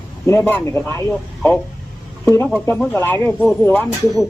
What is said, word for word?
ในบ้านนี่ก็หลายอยู่เขาซื้อน้ำเขาจะมือก็หลายด้วยผู้ซื้อวันคือผู้